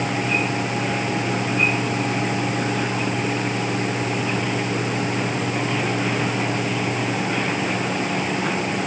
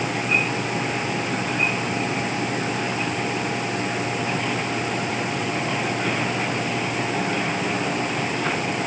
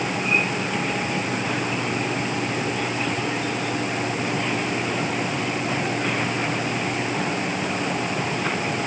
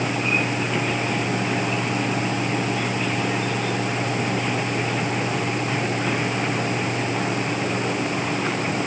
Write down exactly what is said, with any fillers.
(no speech)